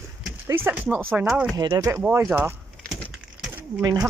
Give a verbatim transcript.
These steps are not so narrow here, they're a bit wider. I mean,